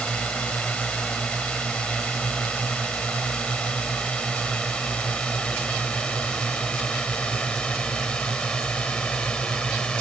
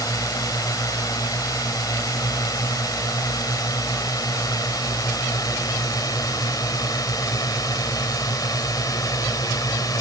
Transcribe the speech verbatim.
(no speech)